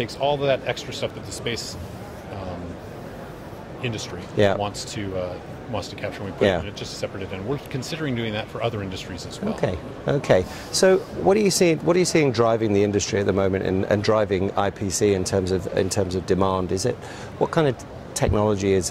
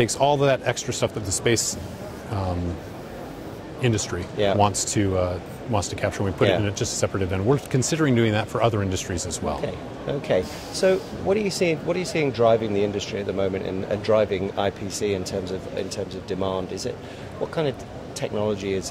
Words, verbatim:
Takes all of that extra stuff that the space um, industry yeah. wants to uh, wants to capture. We put yeah. it in just a separate event. We're considering doing that for other industries as well. Okay. Okay. So, what do you see? What are you seeing driving the industry at the moment, and, and driving I P C in terms of in terms of demand? Is it what kind of technology is